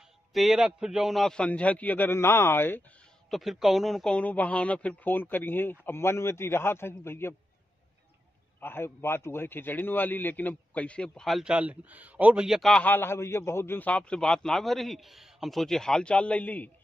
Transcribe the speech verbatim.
तेरह जो ना संझा की अगर ना आए तो फिर कौनो न कौनो बहाना फिर फोन करिए। अब मन में तो रहा था कि भैया है बात वह खिचड़ी वाली, लेकिन अब कैसे हाल चाल है और भैया का हाल है भैया, बहुत दिन से आपसे बात ना भर रही, हम सोचे हाल चाल ले ली।